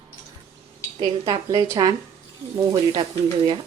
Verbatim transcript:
तेल तापलंय छान, मोहरी टाकून घेऊया.